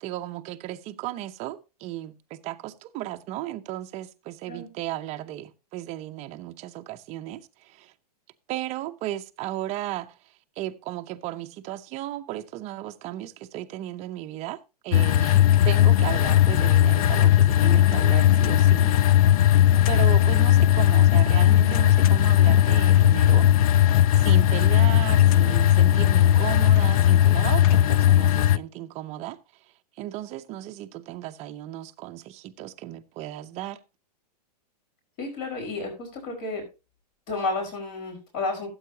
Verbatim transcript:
te digo, como que crecí con eso y, pues, te acostumbras, ¿no? Entonces, pues, Claro. evité hablar de, pues, de dinero en muchas ocasiones. Pero, pues, ahora, eh, como que por mi situación, por estos nuevos cambios que estoy teniendo en mi vida, eh, tengo que hablar, pues, de dinero, es algo que se tiene que hablar sí o sí. Pero, pues, no sé cómo, o sea, realmente no sé cómo hablar de dinero sin pelear, sin sentirme incómoda, sin que la otra persona se siente incómoda. Entonces, no sé si tú tengas ahí unos consejitos que me puedas dar. Sí, claro, y, eh, justo creo que tomabas un o dabas un